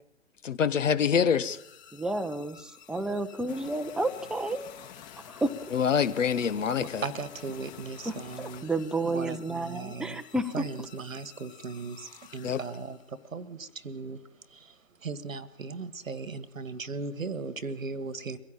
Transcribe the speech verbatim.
It's a bunch of heavy hitters. Yes. L L Cool J. Okay. Well, I like Brandy and Monica. I got to witness um, the boy is mine. friends, my high school friends, and yep. uh, proposed to his now fiance in front of Drew Hill. Drew Hill was here.